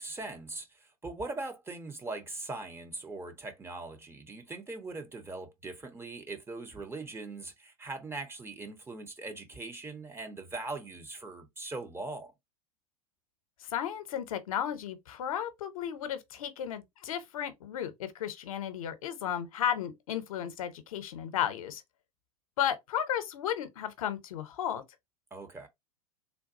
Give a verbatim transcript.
sense. But what about things like science or technology? Do you think they would have developed differently if those religions hadn't actually influenced education and the values for so long? Science and technology probably would have taken a different route if Christianity or Islam hadn't influenced education and values. But progress wouldn't have come to a halt. Okay.